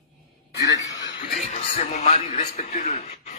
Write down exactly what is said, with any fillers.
Dieu dit, c'est mon mari, respectez-le.